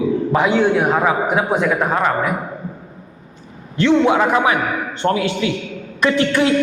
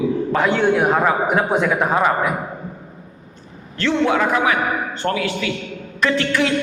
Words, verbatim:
Bahayanya haram. Kenapa saya kata haram? Eh? You buat rakaman suami isteri, ketika